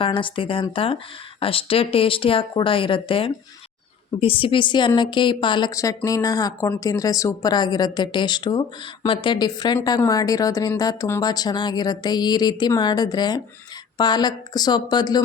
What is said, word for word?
ಕಾಣಿಸ್ತಿದೆ ಅಂತ. ಅಷ್ಟೇ ಟೇಸ್ಟಿಯಾಗಿ ಕೂಡ ಇರುತ್ತೆ. ಬಿಸಿ ಬಿಸಿ ಅನ್ನಕ್ಕೆ ಈ ಪಾಲಕ್ ಚಟ್ನಿನ ಹಾಕ್ಕೊಂಡು ತಿಂದರೆ ಸೂಪರಾಗಿರುತ್ತೆ ಟೇಸ್ಟು. ಮತ್ತು ಡಿಫ್ರೆಂಟಾಗಿ ಮಾಡಿರೋದ್ರಿಂದ ತುಂಬ ಚೆನ್ನಾಗಿರುತ್ತೆ. ಈ ರೀತಿ ಮಾಡಿದ್ರೆ ಪಾಲಕ್ ಸೊಪ್ಪು ಬದಲು